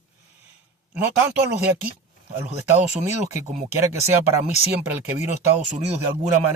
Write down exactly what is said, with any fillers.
No tanto a los de aquí, a los de Estados Unidos, que como quiera que sea, para mí siempre el que vino a Estados Unidos de alguna manera